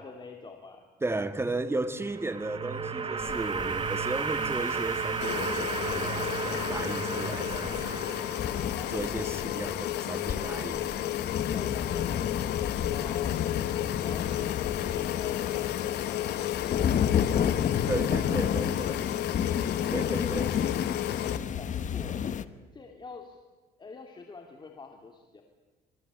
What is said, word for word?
的那一种嘛。对，可能有趣一点的东西就是我们有时候会做一些三 D 的整合打印出来的，做一些实验的三 D 打印。对对对对对对对。这要呃要学这软体会花很多时间。